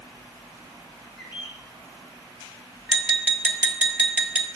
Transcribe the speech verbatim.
(no speech)